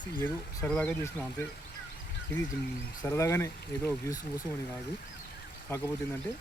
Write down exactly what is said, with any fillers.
ఏదో సరదాగా చేసిన అంతే. ఇది సరదాగానే ఏదో వ్యూస్ కోసం అని కాదు. కాకపోతే ఏంటంటే